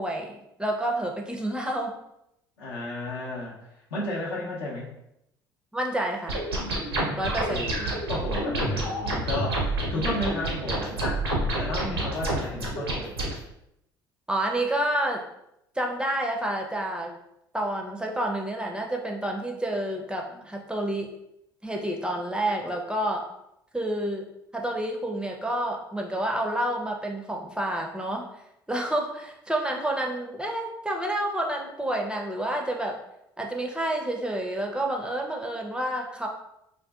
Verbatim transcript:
ป่วยแล้วก็เผลอไปกินเหล้าอ่ามั่นใจไหมข้อนี้มั่นใจไหมมั่นใจค่ะร้อยเปอร์เซ็นต์ก็ควรแบบก็ถูกต้องไหมครับผมแต่ต้องมีคำว่าอะไรต้นอ๋ออันนี้ก็จำได้อะค่ะจากตอนสักตอนหนึ่งนี่แหละน่าจะเป็นตอนที่เจอกับฮัตโตริเฮจิตอนแรกแล้วก็คือฮัตโตริคุงเนี่ยก็เหมือนกับว่าเอาเหล้ามาเป็นของฝากเนาะแล้วช่วงนั้นโคนันเอ๊ะจำไม่ได้ว่าโคนันป่วยหนักหรือว่าอาจจะแบบอาจจะมีไข้เฉยๆแล้วก็บังเอิญบังเอิญว่าเขา